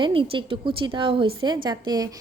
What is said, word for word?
নিচে একটু কুচি দেওয়া হয়েছে যাতে